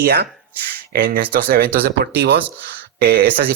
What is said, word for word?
en estos eventos deportivos, eh, estas